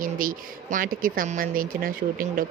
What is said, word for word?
వాటికి సంబంధించిన షూటింగ్